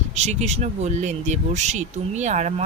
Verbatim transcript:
শ্রীকৃষ্ণ বললেন, দেবর্ষি, তুমি আর